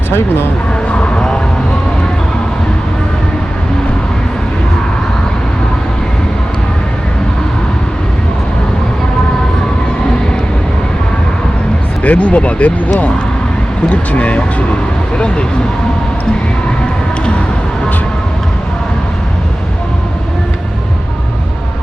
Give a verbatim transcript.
차이구나. 아. 내부 봐봐. 내부가 고급지네. 확실히 세련돼 있어. 그렇지.